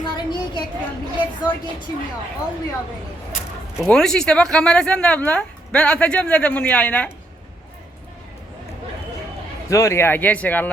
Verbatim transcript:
Bunları niye getiriyorsun? Millet zor geçiniyor. Olmuyor böyle. Konuş işte bak kamera sen de abla. Ben atacağım zaten bunu yayına. Zor ya gerçek Allah.